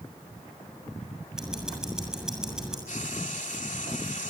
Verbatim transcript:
(no speech)